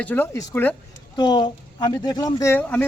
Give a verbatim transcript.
ছিল স্কুলে। তো আমি দেখলাম যে আমি